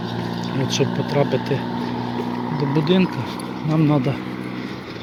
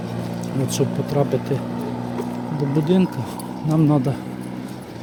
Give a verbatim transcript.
От щоб потрапити до будинку, нам треба